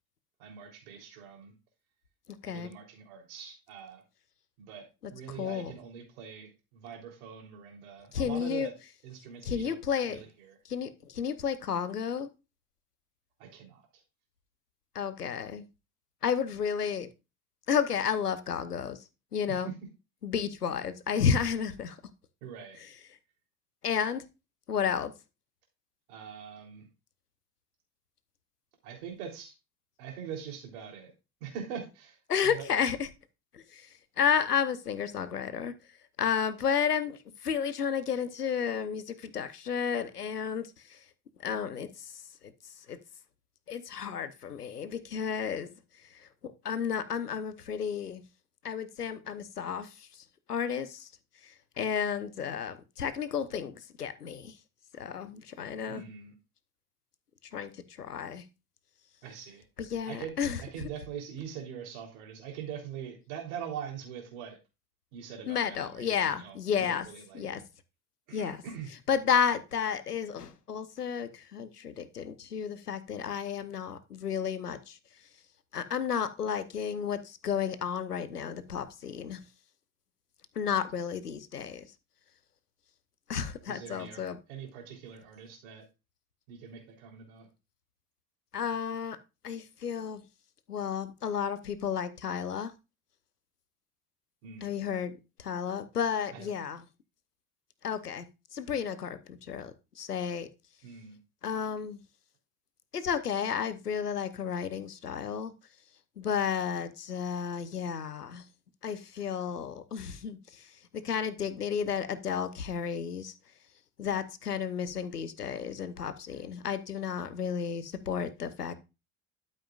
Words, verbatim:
I march bass drum. I do the Okay. marching arts. Uh, but That's really, I can cool. only play vibraphone, marimba. A Can lot of you the instruments that can you you don't really play hear. can you can you play Congo? I cannot. Okay. I would really Okay, I love Congos, you know, beach vibes. I I don't know. Right. And what else? Um, I think that's I think that's just about it. But Okay. Uh, I'm a singer-songwriter. Uh, but I'm really trying to get into music production and um it's it's it's it's hard for me because I'm not I'm I'm a pretty I would say I'm I'm a soft artist and uh, technical things get me. So I'm trying to mm, trying to try. I see. But I yeah. can I can definitely see. You said you're a soft artist. I can definitely that that aligns with what you said about Metal. rappers as Yeah. well. I don't Yes. really like Yes. Yes. But that that is al- also contradicting to the fact that I am not really much I- I'm not liking what's going on right now in the pop scene. Not really these days. Is That's there any ar- also any particular artist that you can make that comment about? uh I feel well, a lot of people like Tyla. Mm, Have you heard Tyla? But I haven't. yeah, okay. Sabrina Carpenter say Mm, um it's okay. I really like her writing style. But uh yeah, I feel the kind of dignity that Adele carries that's kind of missing these days in pop scene. I do not really support the fact